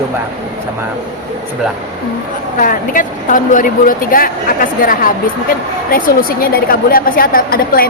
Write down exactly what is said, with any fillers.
Mbak, sama sebelah. Nah, ini kan tahun dua ribu dua puluh tiga akan segera habis. Mungkin resolusinya dari Kabuli apa sih? Ada, ada plan